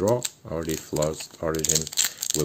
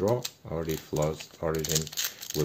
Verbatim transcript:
draw already flows origin